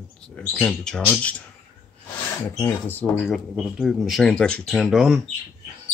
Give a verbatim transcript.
It can be charged. Okay, that's all you've got, got to do. The machine's actually turned on.